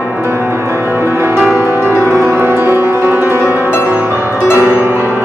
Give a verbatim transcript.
(no speech)